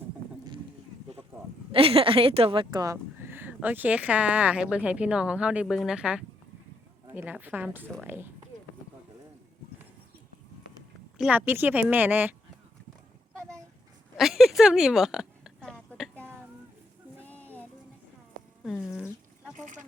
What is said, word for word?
ตัวประกอบอันนี้ตัวประกอบโอเคค่ะให้เบิ่งให้พี่น้องของเฮาได้เบิ่งนะคะนี่ละฟาร์มสวยอีหลาปิดคลิปให้แม่แน่บ๊ายบายจำนี่บ่ฝากกดติดตามแม่ด้วยนะคะอืมแล้วพบกัน